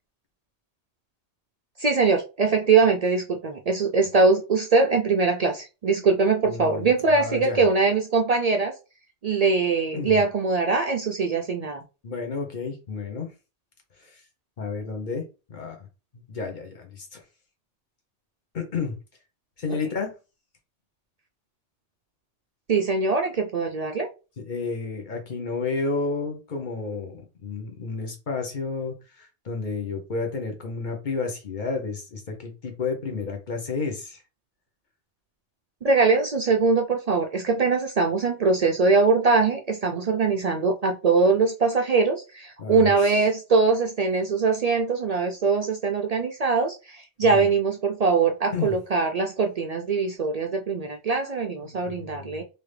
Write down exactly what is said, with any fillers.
Sí, señor, efectivamente, discúlpeme. Eso, está us- usted en primera clase. Discúlpeme, por favor. Mm, Bien pueda ah, decirle que ya. una de mis compañeras le, le acomodará en su silla asignada. Bueno, ok, bueno. A ver, ¿dónde? Ah, ya, ya, ya, listo. Ok. Señorita, Sí, señor, ¿en qué puedo ayudarle? eh, aquí no veo como un, un espacio donde yo pueda tener como una privacidad. Es- ¿Esta qué tipo de primera clase es? Regálenos un segundo, por favor. Es que apenas estamos en proceso de abordaje, estamos organizando a todos los pasajeros. Una Ay, vez todos estén en sus asientos, una vez todos estén organizados, ya mm, venimos, por favor, a colocar las cortinas divisorias de primera clase, venimos a mm, brindarle